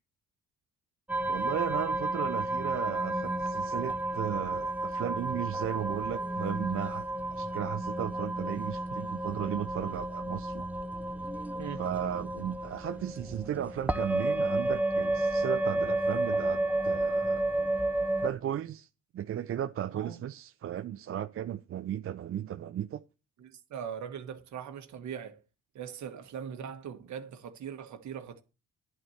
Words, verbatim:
والله انا الفتره الاخيره اخدت سلسله آه، افلام انجليش زي ما بقول لك فاهم انها عشان كده حسيت لو اتفرجت على انجليش كتير في الفتره دي بتفرج على على مصري. مم. فاخدت سلسلتين افلام كاملين. عندك السلسله بتاعت الافلام بتاعت باد بويز ده كده كده بتاعت ويل سميث فاهم بصراحه كانت مميته مميته مميته. لسه الراجل ده بصراحة مش طبيعي. لسه الأفلام بتاعته بجد خطيرة خطيرة خطيرة.